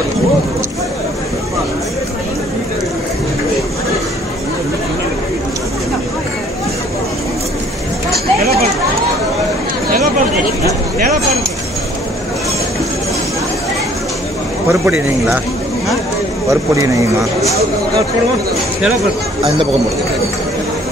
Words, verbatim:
பருப்பொடி நீங்களா? பருப்பொடி நீங்களா? அந்த பக்கம் போடுங்க.